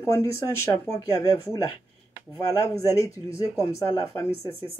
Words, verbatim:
condition shampoing qu'il y avait vous là. Voilà, vous allez utiliser comme ça la famille C C.